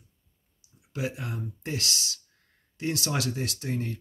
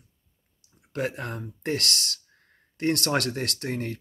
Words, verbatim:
But um, this, the insides of this do need